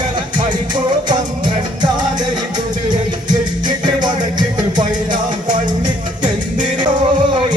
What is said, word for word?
അരിപ്പോ പന്ത്രണ്ടാലരി കുതിരൽ തെക്കിട്ട് വടക്കിട്ട് പൈനാം പള്ളി എന്തിനോ